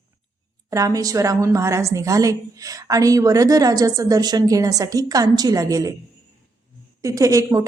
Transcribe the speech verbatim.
रामेश्वराहून महाराज निघाले आणि वरदराजाचं दर्शन घेण्यासाठी कांचीला गेले. तिथे एक मोठा